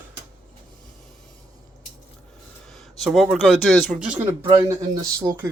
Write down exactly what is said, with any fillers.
So what we're going to do is we're just going to brown it in this slow cooker